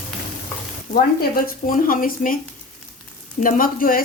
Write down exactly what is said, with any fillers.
one tablespoon हम इसमें नमक जो है